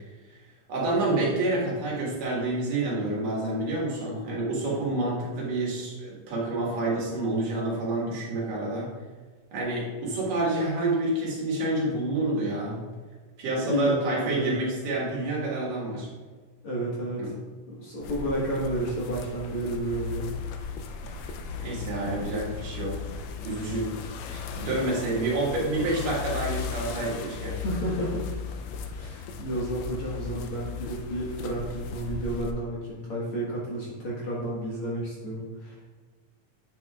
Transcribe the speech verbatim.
Adamdan bekleyerek hata gösterdiğimize inanıyorum bazen, biliyor musun? Hani bu sopun mantıklı bir e, takıma faydasının olacağına falan düşünmek arada. Yani Usopp harici herhangi bir keskin nişancı bulunurdu ya. Piyasalara tayfaya girmek isteyen dünya kadar adam var. Evet evet. Hı. Sopu bırakamıyor işte baştan beri diyor. Neyse ya, yapacak bir şey yok. Üzücü. Dönmeseydi bir on beş, bir beş dakika daha geçseydi keşke. Yozgat hocam o zaman ben gidip bir bu videolarına bakayım. Tayfaya katılışımı tekrardan bir izlemek istiyorum.